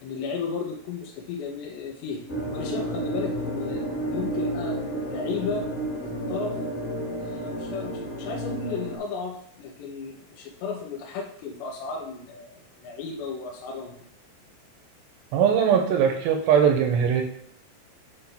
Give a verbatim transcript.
ان اللعيبه برضه تكون مستفيده فيها. وانا شايف خلي بالك ممكن لعيبه من طرف مش مش عايز اقول الاضعف، لكن مش الطرف المتحكم في اسعار اللعيبه واسعارهم. هو زي ما قلت لك القاعده الجماهيريه